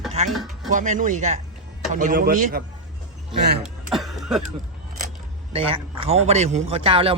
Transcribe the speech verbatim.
ทั้งครัวแม่นุ่ยก็ข้าวเหนียวมีอ่าแต่เขาไม่ได้หุงข้าวเจ้าแล้ว